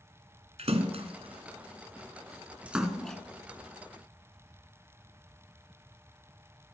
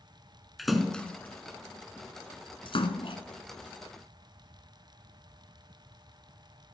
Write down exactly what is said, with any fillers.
(no speech)